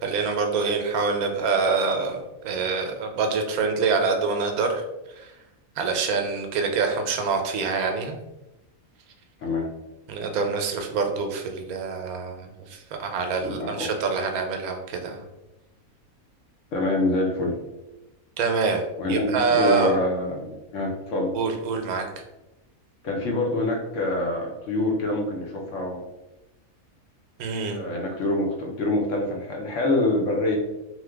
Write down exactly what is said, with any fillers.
خلينا برضو ايه نحاول نبقى بادجت فريندلي على قد ما نقدر، علشان كده كده احنا مش هنقعد فيها يعني. تمام. نقدر نصرف برضو في ال في- على الأنشطة اللي هنعملها وكده. تمام زي الفل. تمام وهناك يبقى. برضو آه، آه، اتفضل. قول قول معاك. كان في برضو هناك آه، طيور كده ممكن نشوفها. مم. آه، هناك طيور مخت- طيور مختلفة، الح- الحياة البرية.